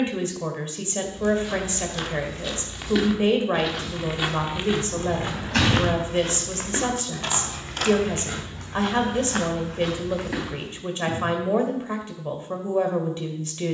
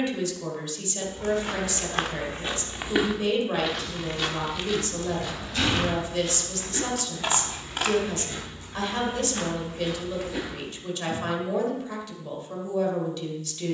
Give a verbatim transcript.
to his quarters, he sent for a French secretary of his, whom he bade write to Lord Rockelice a letter, whereof this was the substance: "Dear cousin, I have this morning been to look at the breach, which I find more than practicable for whoever would do his duty.